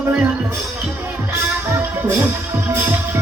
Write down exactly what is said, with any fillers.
อะไรอ่ะ